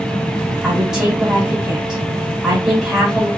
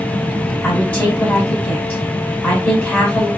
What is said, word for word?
I would take what I could get. I think half a